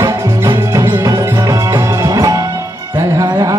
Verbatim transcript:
(no speech)